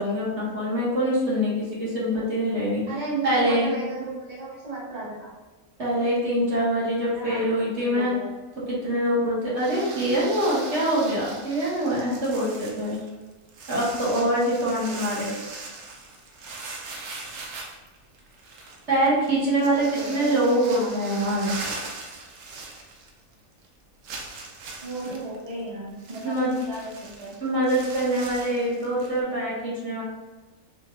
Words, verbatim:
अपना फ़ोन, मेरे को नहीं सुननी, किसी की सिम्पैथी नहीं लेनी। अरे मेरा फ़ोन पहले लगेगा तो बोलेगा मेरे से मत कर। पहले तीन चार बारी जब फ़ेल हुई थी मैं, तो कितने लोग बोलते, "अरे क्लियर हुआ? क्या हो गया? क्लियर हुआ?" ऐसे बोलते थे। अब तो और ही कमेंट मारे। पैर खींचने वाले कितने लोग होते हैं यार। मदद करने वाले एक दो होते हैं, पैर खींचने वाले